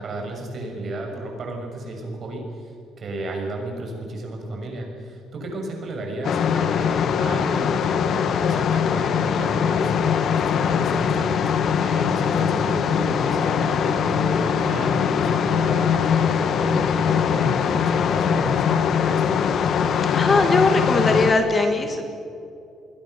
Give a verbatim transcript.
Para darle sostenibilidad, ro realmente se hizo un hobby que ayudaba incluso muchísimo a tu familia. ¿Tú qué consejo le darías a alguien que, o sea, que actualmente no se le no se está realizando este tipo de de situaciones de competencia o que quiere incursionar en algo nuevo? ¿Qué qué consejo le darías a esta a esta persona? Ajá, yo recomendaría ir al tianguis.